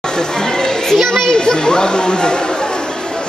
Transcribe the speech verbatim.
S'il y en a une seconde.